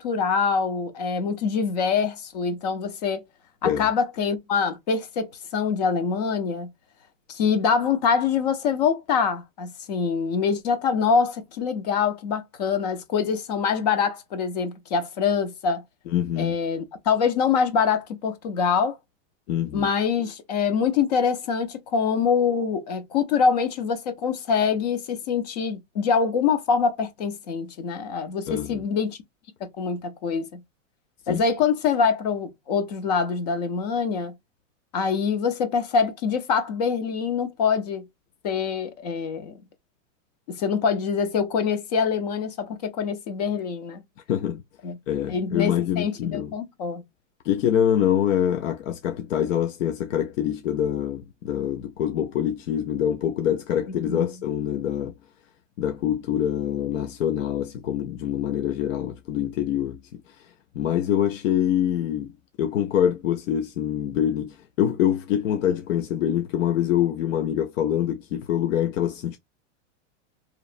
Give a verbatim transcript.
cultural, é muito diverso, então você acaba tendo uma percepção de Alemanha que dá vontade de você voltar, assim, imediata. Nossa, que legal, que bacana. As coisas são mais baratas, por exemplo, que a França. Uhum, É, talvez não mais barato que Portugal, uhum, mas é muito interessante como é, culturalmente você consegue se sentir de alguma forma pertencente, né? Você se uhum. identifica com muita coisa. Mas Sim. aí quando você vai para outros lados da Alemanha, aí você percebe que de fato Berlim não pode ser. é, você não pode dizer assim, eu conheci a Alemanha só porque conheci Berlim, né? É, E eu nesse imagino que sentido eu não. concordo. Porque, querendo ou não, é, a- as capitais elas têm essa característica da, da- do cosmopolitismo e dá um pouco da descaracterização, né, da, da cultura nacional, assim, como de uma maneira geral, tipo, do interior, assim. Mas eu achei. Eu concordo com você, assim, Berlim. Eu, eu fiquei com vontade de conhecer Berlim, porque uma vez eu ouvi uma amiga falando que foi o lugar em que ela se sentiu